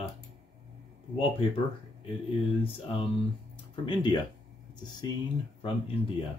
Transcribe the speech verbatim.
Uh, wallpaper, it is um, from India. It's a scene from India.